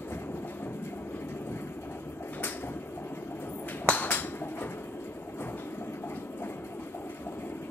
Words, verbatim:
(no speech)